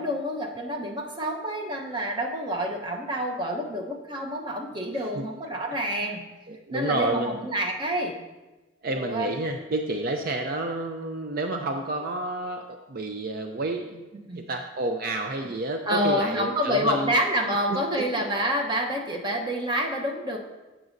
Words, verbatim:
đường luôn, gặp trên đó bị mất sóng ấy, nên là đâu có gọi được ổng đâu, gọi lúc được lúc không á, mà ổng chỉ đường hổng có rõ ràng, nên Đúng là đi rồi, một mình mình bị lạc ấy. Ê, Ừ. mình nghĩ nha, cái chị lái xe đó nếu mà hông có bị, ờ, quấy gì ta, ồn ào hay gì á, có khi Ờ, hổng lại có bị một đám đàn ờn, có khi là bả bả bả chỉ bả đi lái bả đúng được